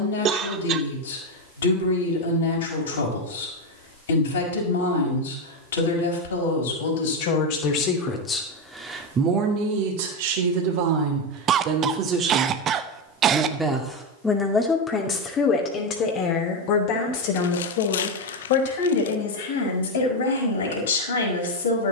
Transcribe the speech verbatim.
Unnatural deeds do breed unnatural troubles. Infected minds to their deaf pillows will discharge their secrets. More needs she the divine than the physician, Macbeth. When the little prince threw it into the air, or bounced it on the floor, or turned it in his hands, it rang like a chime of silver